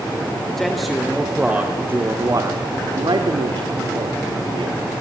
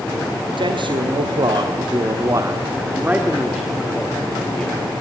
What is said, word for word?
Attention all flight to Rwanda. You may be